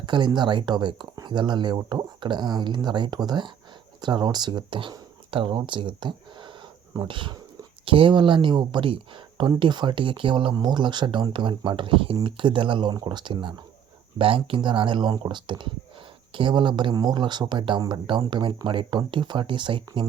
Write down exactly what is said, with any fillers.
ಸರ್ಕಲಿಂದ right ಹೋಗಬೇಕು. ಇದೆಲ್ಲ layout. ಕಡೆ ಇಲ್ಲಿಂದ ರೈಟ್ ಹೋದರೆ ಈ ಥರ ರೋಡ್ ಸಿಗುತ್ತೆ, ಈ ಥರ ರೋಡ್ ಸಿಗುತ್ತೆ ನೋಡಿ. ಕೇವಲ ನೀವು ಬರೀ ಟ್ವೆಂಟಿ ಫಾರ್ಟಿಗೆ ಕೇವಲ ಮೂರು ಲಕ್ಷ ಡೌನ್ ಪೇಮೆಂಟ್ ಮಾಡಿರಿ. ಇನ್ನು ಮಿಕ್ಕಿದ್ದೆಲ್ಲ ಲೋನ್ ಕೊಡಿಸ್ತೀನಿ ನಾನು, ಬ್ಯಾಂಕಿಂದ ನಾನೇ ಲೋನ್ ಕೊಡಿಸ್ತೀನಿ. ಕೇವಲ ಬರೀ ಮೂರು ಲಕ್ಷ ರೂಪಾಯಿ ಡೌನ್ ಡೌನ್ ಪೇಮೆಂಟ್ ಮಾಡಿ ಟ್ವೆಂಟಿ ಫಾರ್ಟಿ ಸೈಟ್ ನಿಮ್ಮ